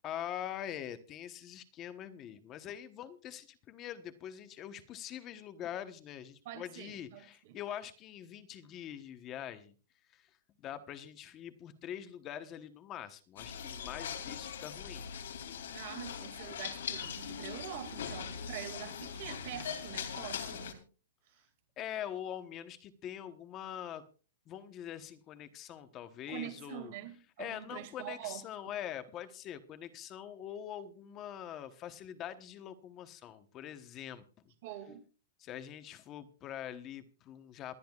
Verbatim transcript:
Ah, é, tem esses esquemas mesmo. Mas aí vamos decidir primeiro, depois a gente. É os possíveis lugares, né? A gente Pode pode ser, ir. pode ser. Eu acho que em vinte dias de viagem dá pra gente ir por três lugares ali no máximo. Acho que mais do que isso fica ruim. Ah, mas tem que ser lugar tipo de pra Europa, então. Pra ir lugar pequeno, perto, né? Próximo. É, ou ao menos que tenha alguma, vamos dizer assim, conexão, talvez, Conexão, ou. né? É, Algum não transporte. conexão, é, pode ser, conexão ou alguma facilidade de locomoção. Por exemplo, Ou se a gente for para ali para um Japão.